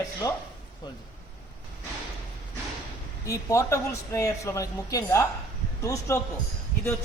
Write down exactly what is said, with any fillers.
ఈ portable sprayers లో మనకి ముఖ్యంగా టూ స్ట్రోక్ ఇది